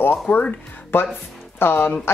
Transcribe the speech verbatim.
awkward, but um, I